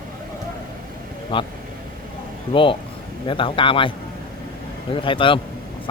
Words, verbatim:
น็อตพิโบเลี้ยงแต่เขากลางไปไม่มีใครเติม